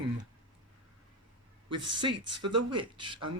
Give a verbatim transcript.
with seats for the witch and